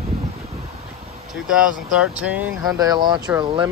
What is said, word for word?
two thousand thirteen Hyundai Elantra Limited.